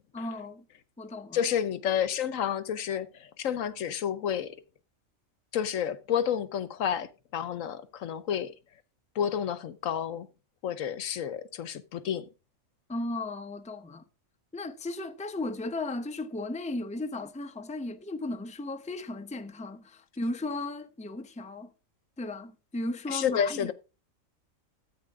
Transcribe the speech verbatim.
哦，我懂了。就是你的升糖，就是升糖指数会，就是波动更快，然后呢，可能会波动的很高，或者是就是不定。哦，我懂了。那其实，但是我觉得，就是国内有一些早餐好像也并不能说非常的健康，比如说油条，对吧？比如说是的，是的，马里。